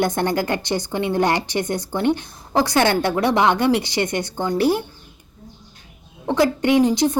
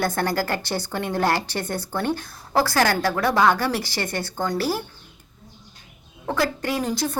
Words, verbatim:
ఇలా సన్నగా కట్ చేసుకొని ఇందులో యాడ్ చేసేసుకొని ఒకసారి అంతా కూడా బాగా మిక్స్ చేసేసుకోండి. ఒక త్రీ నుంచి